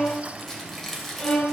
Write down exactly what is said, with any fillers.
(no speech)